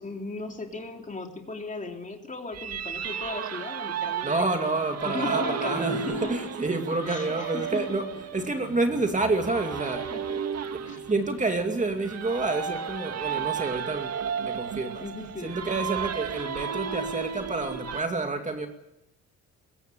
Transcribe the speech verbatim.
No sé, tienen como tipo línea del metro o algo que conecte toda la ciudad, o literalmente No, es no, para nada, puro para nada. camión. Sí, puro camión. Pues es que no, es que no, no es necesario, ¿sabes? O sea, siento que allá en Ciudad de México ha de ser como, bueno, no sé, ahorita me confirmas. Sí, sí, sí. Siento que ha de ser de que el metro te acerca para donde puedas agarrar camión.